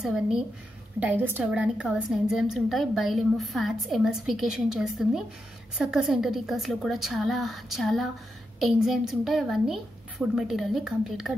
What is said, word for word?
అవన్నీ డైజెస్ట్ అవ్వడానికి కావాల్సిన ఎంజైమ్స్ ఉంటాయి. బైల్ ఏమో ఫ్యాట్స్ ఎమల్సిఫికేషన్ చేస్తుంది. సక్కస్ ఎంటరికస్లో కూడా చాలా చాలా ఎంజైమ్స్ ఉంటాయి. అవన్నీ ఫుడ్ మెటీరియల్ని కంప్లీట్గా